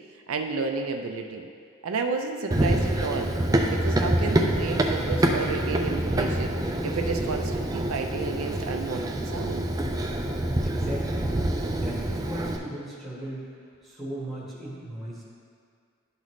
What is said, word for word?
and learning ability. And I wasn't surprised at all, because how can the brain focus or retain information if it is constantly fighting against unwanted sound? Exactly. That is why students struggle so much in noise